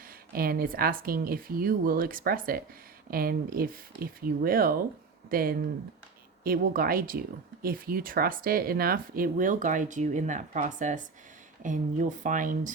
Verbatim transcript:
and it's asking if you will express it. And if if you will, then it will guide you. If you trust it enough, it will guide you in that process, and you'll find